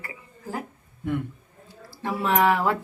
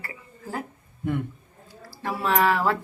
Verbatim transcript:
ಅಲ್ಲ ನಮ್ಮ